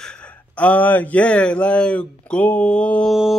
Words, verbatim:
Uh, yeah, like, go.